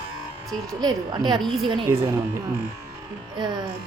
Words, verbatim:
చీల్చు లేదు అంటే అవి ఈజీగానే ఈజీగానే ఉంది